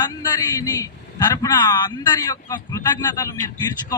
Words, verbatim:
అందరిని తరపున అందరి యొక్క కృతజ్ఞతలు మీరు తీర్చుకో